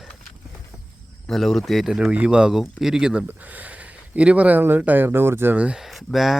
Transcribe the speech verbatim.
നല്ല വൃത്തിയായിട്ട് തന്നെ ഈ ഭാഗവും ഇരിക്കുന്നുണ്ട്. ഇനി പറയാനുള്ളത് ടയറിനെ കുറിച്ചാണ്. ബാക്ക്